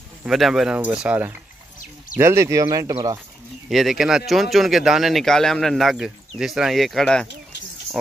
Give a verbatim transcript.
वड्या बड़ा वो सारा जल्दी थी मिनट मरा। ये देखे ना चुन चुन के दाने निकाले हमने नग, जिस तरह ये खड़ा है